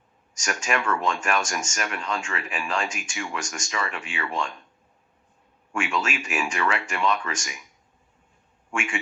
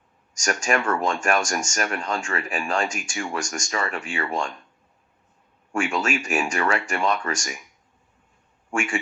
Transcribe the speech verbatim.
September one thousand seven hundred ninety-two was the start of year one. We believed in direct democracy. We could